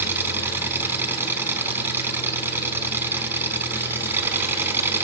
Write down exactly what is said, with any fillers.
(no speech)